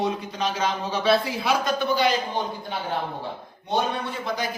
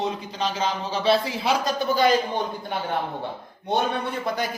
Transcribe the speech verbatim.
मोल कितना ग्राम होगा। वैसे ही हर तत्व का एक मोल कितना ग्राम होगा। मोल में मुझे पता है